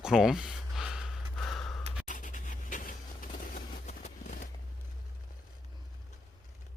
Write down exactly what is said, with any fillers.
그럼